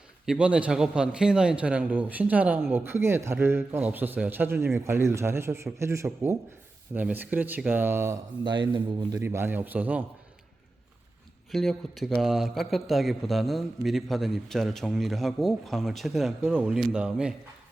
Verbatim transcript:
이번에 작업한 케이 나인 차량도 신차랑 뭐 크게 다를 건 없었어요. 차주님이 관리도 잘 해주셨고, 그 다음에 스크래치가 나 있는 부분들이 많이 없어서 클리어 코트가 깎였다기보다는 미리파된 입자를 정리를 하고 광을 최대한 끌어올린 다음에